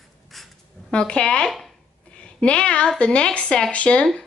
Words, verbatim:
Okay? Now, the next section